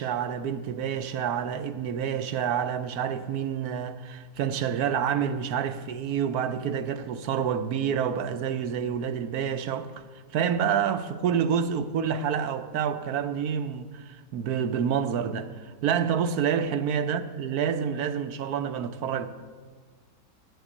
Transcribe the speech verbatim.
على بنت باشا على ابن باشا على مش عارف مين، كان شغال عامل مش عارف في ايه، وبعد كده جات له ثروة كبيرة وبقى زيه زي ولاد الباشا. فاهم بقى في كل جزء وكل حلقة وبتاع والكلام دي ب- بالمنظر ده. لا انت بص، ليالي الحلمية ده لازم لازم ان شاء الله نبقى نتفرج